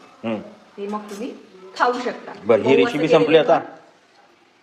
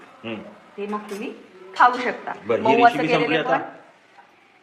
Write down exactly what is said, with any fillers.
ते मग तुम्ही खाऊ शकता. ही रेसिपी संपली आता.